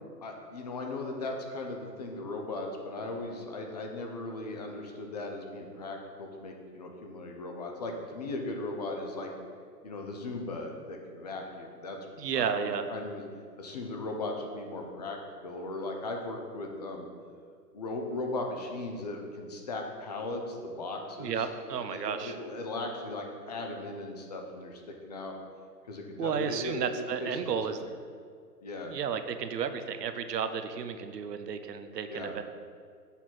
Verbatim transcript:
I you know, I know that that's kind of the thing, the robots, but I always I I never really understood that as being practical to make, you know, humanoid robots. Like, to me, a good robot is like, you know, the Zumba that can vacuum. That's I Yeah, always yeah. kind of assume that robots would be more practical. Or like I've worked with um ro robot machines that can stack pallets, the Yeah. boxes. Oh my gosh. It'll it'll actually like add them in and stuff when they're sticking out because it can Well, tell I it, it assume that's it the end basically goal is is yeah. yeah, like they can do everything, every job that a human can do, and they can they can Yeah. event